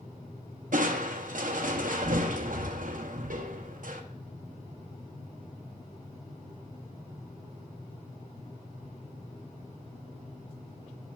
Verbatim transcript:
(no speech)